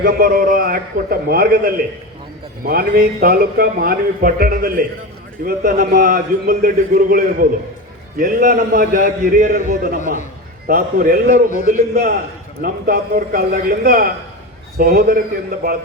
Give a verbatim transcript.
ಗಂಗಪ್ಪರವರ ಹಾಕಿಕೊಟ್ಟ ಮಾರ್ಗದಲ್ಲಿ ಮಾನ್ವಿ ತಾಲೂಕಾ ಮಾನ್ವಿ ಪಟ್ಟಣದಲ್ಲಿ ಇವತ್ತ ನಮ್ಮ ಜುಮ್ಮಲ್ದಡ್ಡಿ ಗುರುಗಳು ಇರ್ಬೋದು, ಎಲ್ಲ ನಮ್ಮ ಜಾತಿ ಹಿರಿಯರು ಇರ್ಬೋದು, ನಮ್ಮ ತಾತನವ್ರು ಎಲ್ಲರೂ ಮೊದಲಿಂದ ನಮ್ಮ ತಾತನವ್ರ ಕಾಲದಾಗ್ಲಿಂದ ಸಹೋದರತೆಯಿಂದ ಬಾಳ